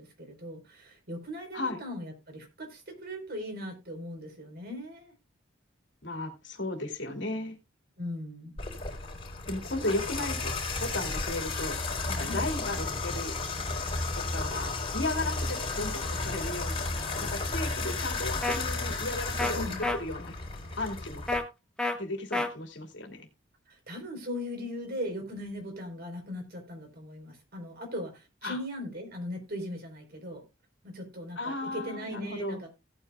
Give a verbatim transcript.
ですけれど、「良くないね」ボはい。タンをやっぱり復活してくれるといいなって思うんですよね。まあ、そうですよね。うん。でも今度良くないボタンが増えると、なんかライバルしてるとか、嫌がらせでどんどん押されるような、なんか正規でちゃんとやってるのに嫌がらせで押してくるようなアンチも出てきそうな気もしますよね。多分そういう理由で「良くないね」ボタンがなくなっちゃったんだと思います。あの、あとは気あ。に病んで、あの、ネットいじめじゃないけど、ま、ちょっとなんか「イケてああ、ないね」なんなるほど。か